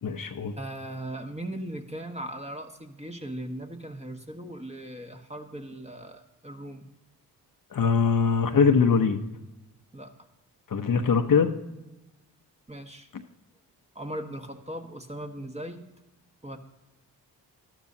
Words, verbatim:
ماشي قول. آه مين اللي كان على رأس الجيش اللي النبي كان هيرسله لحرب ال- الروم؟ آه خالد بن الوليد. لا. طب اديني اختيارات كده. ماشي. عمر بن الخطاب، أسامة بن زيد،